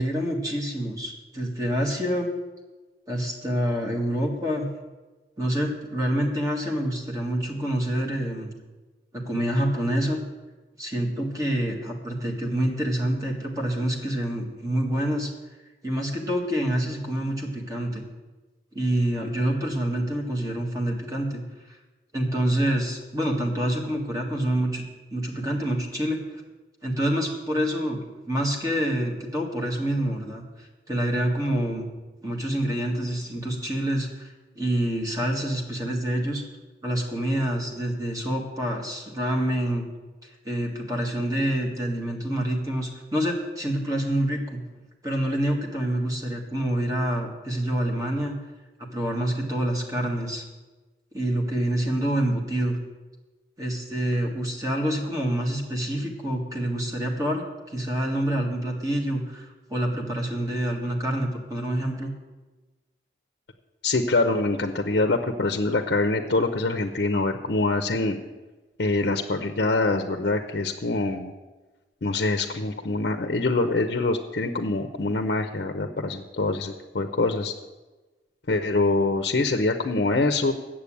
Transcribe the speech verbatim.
Ir muchísimos, desde Asia hasta Europa. No sé, realmente en Asia me gustaría mucho conocer eh, la comida japonesa. Siento que aparte de que es muy interesante, hay preparaciones que se ven muy buenas y más que todo que en Asia se come mucho picante y ah, yo personalmente me considero un fan del picante. Entonces, bueno, tanto Asia como Corea consumen mucho, mucho picante, mucho chile. Entonces, más por eso, más que, que todo por eso mismo, ¿verdad? Que le agregan como muchos ingredientes, distintos chiles y salsas especiales de ellos a las comidas, desde sopas, ramen, eh, preparación de, de alimentos marítimos. No sé, siento que lo hacen muy rico, pero no les niego que también me gustaría como ir a, qué sé yo, a Alemania a probar más que todo las carnes y lo que viene siendo embutido. Este, ¿usted algo así como más específico que le gustaría probar? Quizá el nombre de algún platillo o la preparación de alguna carne, por poner un ejemplo. Sí, claro, me encantaría la preparación de la carne, todo lo que es argentino, ver cómo hacen eh, las parrilladas, ¿verdad? Que es como, no sé, es como, como una, ellos, lo, ellos los tienen como, como una magia, ¿verdad? Para hacer todo ese tipo de cosas. Pero sí, sería como eso.